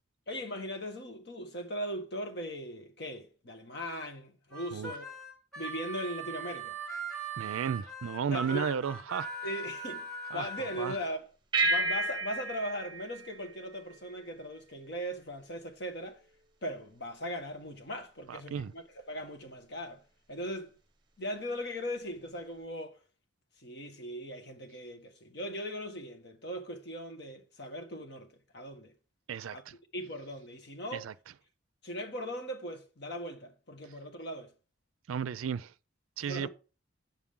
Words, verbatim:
Oye, imagínate tú, tú ser traductor de, ¿qué? De alemán, ruso, Uf, viviendo en Latinoamérica. men, no, O una sea, mina de tú, oro. Ja, eh, ja, va- bien, o papá. sea, va- vas a, vas a trabajar menos que cualquier otra persona que traduzca inglés, francés, etcétera, pero vas a ganar mucho más, porque es un Papi. idioma que se paga mucho más caro. Entonces, ya entiendo lo que quiero decirte, o sea, como, sí, sí, hay gente que, que sí. Yo, yo digo lo siguiente, todo es cuestión de saber tu norte, a dónde, a Exacto, dónde y por dónde, y si no, exacto. si no hay por dónde, pues da la vuelta, porque por el otro lado es. Hombre, sí. Sí, sí. Solo